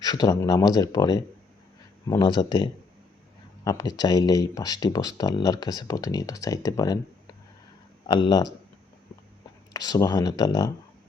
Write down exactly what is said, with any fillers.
সুতরাং নামাজের পরে মোনাজাতে আপনি চাইলে এই পাঁচটি বস্তু আল্লাহর কাছে প্রতিনিয়ত চাইতে পারেন। আল্লাহ সুবহানাহু ওয়া তাআলা